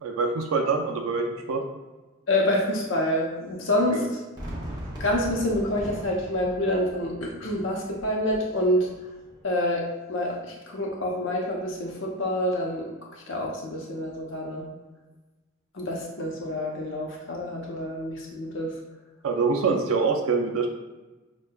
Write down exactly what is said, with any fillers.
Bei Fußball dann oder bei welchem Sport? Äh, bei Fußball. Sonst ganz bisschen bekomme ich jetzt halt von meinen Brüdern vom Basketball mit und äh, mal, ich gucke auch manchmal ein bisschen Football, dann gucke ich da auch so ein bisschen, wer so gerade am besten ist oder den Lauf gerade hat oder nicht so gut ist. Aber da muss man sich ja auch auskennen mit der